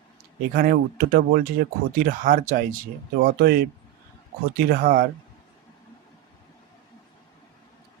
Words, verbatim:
এখানে উত্তরটা বলছে যে ক্ষতির হার চাইছে, তো অতএব ক্ষতির হার